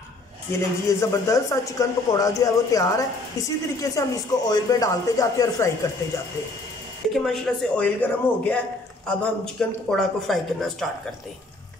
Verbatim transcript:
ये लें जी, ये ज़बरदस्त सा चिकन पकौड़ा जो है वो तैयार है। इसी तरीके से हम इसको ऑयल में डालते जाते हैं और फ्राई करते जाते हैं। देखिए माशाल्लाह से ऑयल गर्म हो गया है। अब हम चिकन पकौड़ा को फ्राई करना स्टार्ट करते हैं।